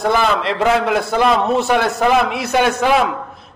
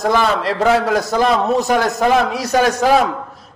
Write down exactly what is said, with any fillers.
salam, Ibrahim alaihissalam, Musa alaihissalam, Isa alaihissalam,